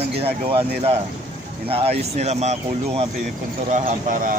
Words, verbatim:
Ang ginagawa nila, inaayos nila mga kulungan, pinipinturahan para